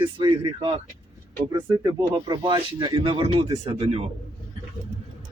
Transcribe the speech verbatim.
в своїх гріхах, попросити Бога пробачення і навернутися до Нього.